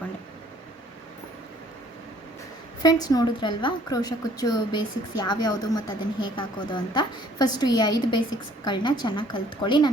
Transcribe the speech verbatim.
Friends ನೋಡಿದ್ರಲ್ವಾ crochet ಕುಚ್ಚು basics ಯಾವ್ಯಾವುದು ಮತ್ತು ಅದನ್ನು ಹೇಗೆ ಹಾಕೋದು ಅಂತ. ಫಸ್ಟು ಈ ಐದು ಬೇಸಿಕ್ಸ್ಗಳನ್ನ ಚೆನ್ನಾಗಿ ಕಲ್ತ್ಕೊಳ್ಳಿ.